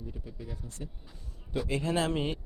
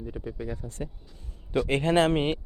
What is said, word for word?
দুটো পেঁপে গাছ আছে। তো এখানে আমি